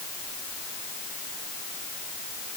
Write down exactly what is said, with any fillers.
(no speech)